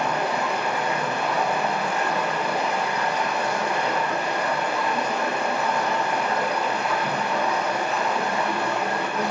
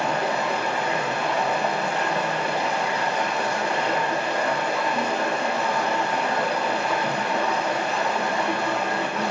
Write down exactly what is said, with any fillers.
(no speech)